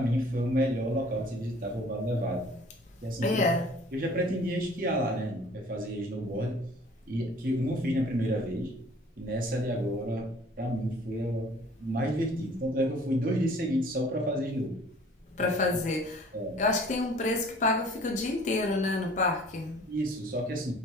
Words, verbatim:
Pra mim foi o melhor local de se visitar, foi o Barra do Nevado. E assim, é. eu já pretendia esquiar lá, né? Pra fazer snowboard, e que eu não fiz na primeira vez. E nessa de agora, pra mim, foi o mais divertido. Tanto é que eu fui dois dias seguidos só pra fazer snow. Pra fazer. É. Eu acho que tem um preço que paga, fica o dia inteiro, né, no parque. Isso, só que assim,